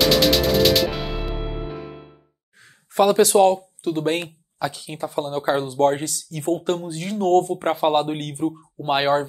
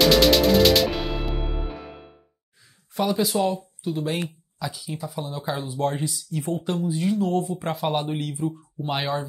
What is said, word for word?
Fala pessoal, tudo bem? Aqui quem tá falando é o Carlos Borges e voltamos de novo para falar do livro O Maior